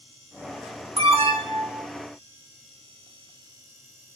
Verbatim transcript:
(no speech)